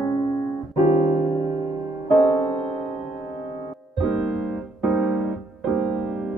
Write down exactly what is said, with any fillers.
(no speech)